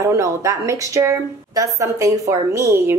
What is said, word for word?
I don't know, that mixture does something for me, you